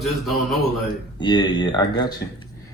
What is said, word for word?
Just don't know, like. Yeah, yeah, I got you.